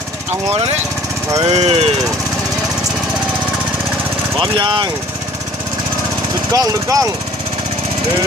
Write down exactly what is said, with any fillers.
เอาหัวแล้วเนี่ยเฮ้ยพร้อมยังดูกล้องดูกล้อง